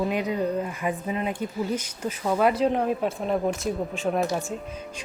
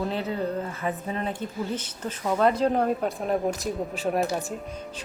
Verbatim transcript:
বোনের হাজব্যান্ডও নাকি পুলিশ, তো সবার জন্য আমি প্রার্থনা করছি গোপু সোনার কাছে